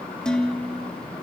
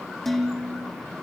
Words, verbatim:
(no speech)